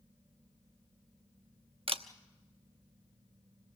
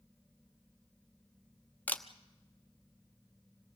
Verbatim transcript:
(no speech)